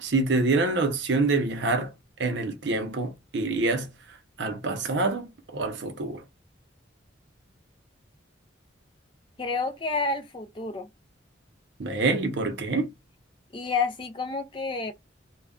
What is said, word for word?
Si te dieran la opción de viajar en el tiempo, ¿irías al pasado o al futuro? Creo que al futuro. ¿Ve? ¿Y por qué? Y así como que